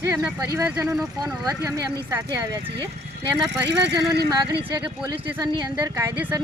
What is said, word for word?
જે એમના પરિવારજનોનો ફોન હોવાથી અમે એમની સાથે આવ્યા છીએ ને એમના પરિવારજનોની માગણી છે કે પોલીસ સ્ટેશનની અંદર કાયદેસર